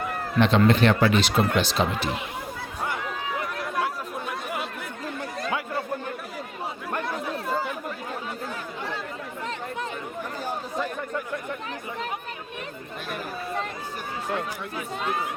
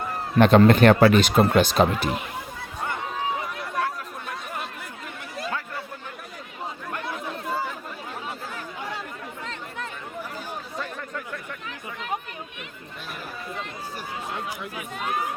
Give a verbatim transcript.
na ka Mekhiapadis Congress Committee.